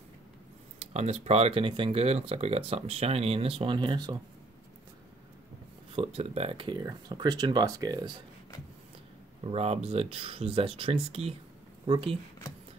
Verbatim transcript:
on this product anything good. Looks like we got something shiny in this one here, so flip to the back here. So Christian Vasquez, Rob Zatrinsky, rookie.